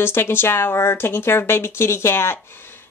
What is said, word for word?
Just taking a shower, taking care of baby kitty cat,